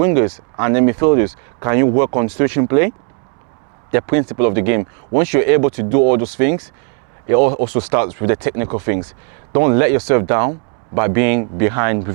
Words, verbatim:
Wingers and the midfielders, can you work on situation play? The principle of the game. Once you're able to do all those things, it also starts with the technical things. Don't let yourself down by being behind